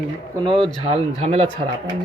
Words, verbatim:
কোনো ঝাল ঝামেলা ছাড়া।